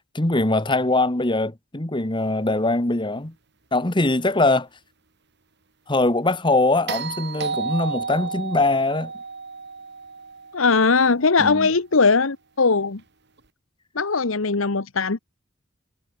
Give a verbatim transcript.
Chính quyền mà Taiwan bây giờ, chính quyền ờ, Đài Loan bây giờ, ổng thì chắc là thời của Bác Hồ á, ổng sinh cũng năm một tám chín ba đó. À, thế là ông ấy Ừ. ít tuổi hơn. Ồ, bác Hồ nhà mình là một tám.